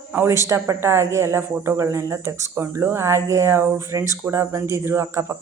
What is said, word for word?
ಅವಳು ಇಷ್ಟಪಟ್ಟ ಹಾಗೆ ಎಲ್ಲ ಫೋಟೋಗಳನ್ನೆಲ್ಲ ತೆಗೆಸ್ಕೊಂಡ್ಳು. ಹಾಗೆ ಅವಳ ಫ್ರೆಂಡ್ಸ್ ಕೂಡ ಬಂದಿದ್ರು ಅಕ್ಕಪಕ್ಕ